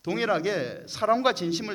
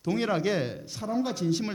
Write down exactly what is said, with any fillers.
동일하게 사랑과 진심을